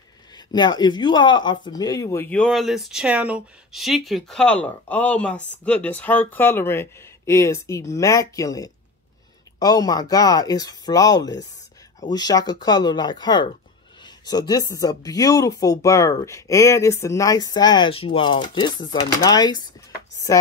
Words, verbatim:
Now, if you all are familiar with Yorla's channel, she can color. Oh, my goodness. Her coloring is immaculate. Oh, my God. It's flawless. I wish I could color like her. So, this is a beautiful bird. And it's a nice size, you all. This is a nice size.